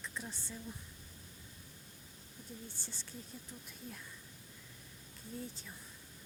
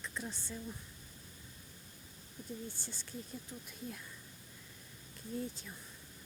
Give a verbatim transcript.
Красиво. Подивіться, скільки тут є квітів.